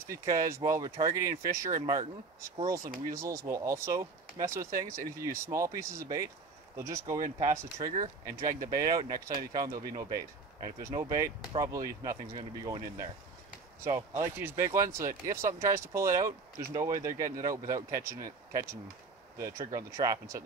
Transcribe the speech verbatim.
because while we're targeting fisher and marten, squirrels and weasels will also mess with things, and if you use small pieces of bait, they'll just go in past the trigger and drag the bait out. Next time you come, there'll be no bait. And if there's no bait, probably nothing's going to be going in there. So I like to use big ones so that if something tries to pull it out, there's no way they're getting it out without catching it, catching the trigger on the trap and setting